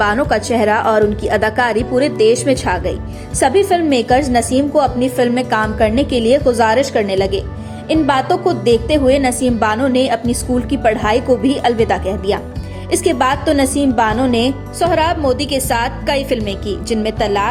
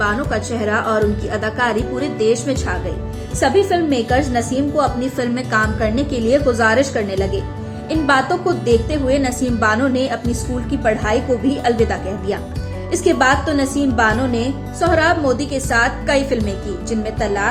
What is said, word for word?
जवानों का चेहरा और उनकी अदाकारी पूरे देश में छा गई। सभी फिल्म मेकर्स नसीम को अपनी फिल्म में काम करने के लिए गुजारिश करने लगे। इन बातों को देखते हुए नसीम बानो ने अपनी स्कूल की पढ़ाई को भी अलविदा कह दिया। इसके बाद तो नसीम बानो ने सोहराब मोदी के साथ कई फिल्में की, जिनमें तलाक